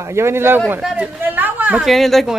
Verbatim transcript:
Yo venía con... ¿Vas a venir con